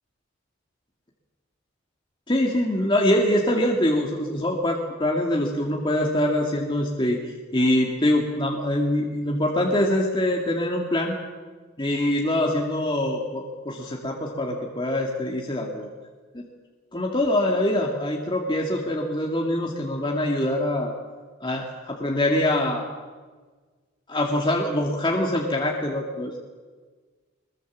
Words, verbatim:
Sí, sí, no, y y está bien, te digo, so so son pa planes de los que uno pueda estar haciendo, este, y te digo, na ma y y lo importante es, este, tener un plan, e irlo haciendo po por sus etapas para que pueda, este, irse dando. Eh, como todo en la vida, hay tropiezos, pero, pues, es los mismos que nos van a ayudar a a aprender y a a forzar forjarnos el carácter, ¿va? Pues